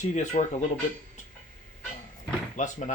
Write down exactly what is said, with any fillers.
tedious work, a little bit uh, less monotonous.